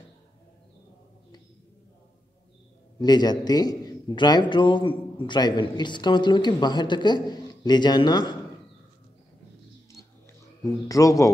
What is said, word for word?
ले जाते, drive drove driven, इसका मतलब कि बाहर तक ले जाना, ड्रोव आउट